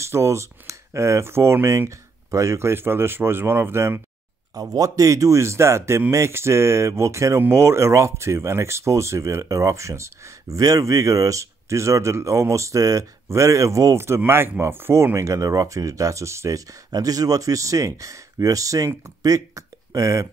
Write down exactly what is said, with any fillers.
crystals uh, forming. Plagioclase feldspar is one of them. And what they do is that they make the volcano more eruptive and explosive er eruptions. Very vigorous. These are the almost uh, very evolved magma forming and erupting at that stage. And this is what we're seeing. We are seeing big uh,